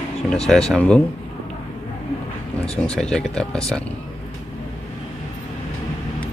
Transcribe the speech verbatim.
Sudah saya sambung, langsung saja kita pasang.